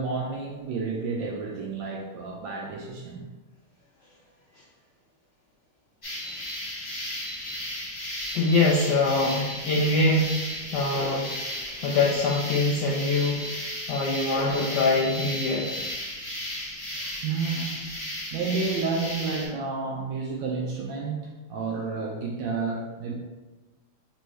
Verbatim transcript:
Morning we regret everything like a bad decision. Yes, uh, anyway, uh, that's something that you uh, you want to try here. Hmm. Maybe learning like a musical instrument or uh, guitar. Maybe.